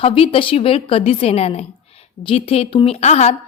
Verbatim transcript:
हवी तशी वेळ कधीच येणार नाही. जिथे तुम्ही आहात